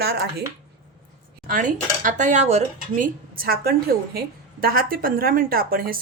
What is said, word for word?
फुटणार आहे. आणि आता यावर मी झाकण ठेवून हे दहा ते पंधरा मिनटं आपण हे